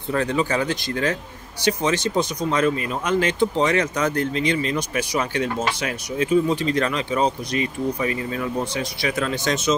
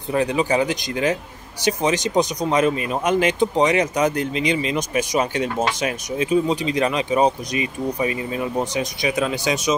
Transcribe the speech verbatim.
del locale a decidere se fuori si possa fumare o meno, al netto poi in realtà del venir meno spesso anche del buon senso. E tu molti mi diranno eh, però così tu fai venire meno il buon senso eccetera, nel senso